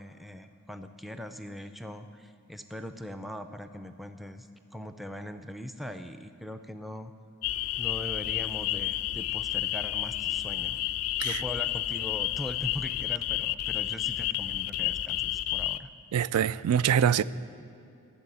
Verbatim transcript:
eh, cuando quieras y de hecho espero tu llamada para que me cuentes cómo te va en la entrevista y, y creo que no, no deberíamos de, de postergar más tu sueño. Yo puedo hablar contigo todo el tiempo que quieras, pero, pero yo sí te recomiendo que descanses por ahora. Está bien, muchas gracias.